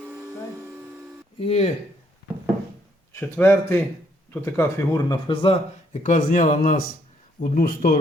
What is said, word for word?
І четвертий, то така фігурна фреза, яка зняла нас одну сторону.